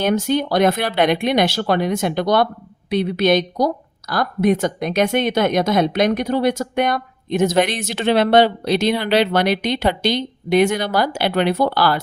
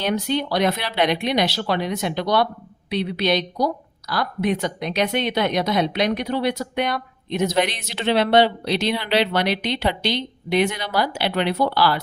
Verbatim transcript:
AMC और या फिर आप डायरेक्टली नेशनल कोऑर्डिनेशन सेंटर को आप पीवीपीआई को आप भेज सकते हैं। कैसे? ये तो या तो हेल्पलाइन के थ्रू भेज सकते हैं आप। It is very easy to remember, eighteen hundred one eighty thirty days in a month and twenty four hours.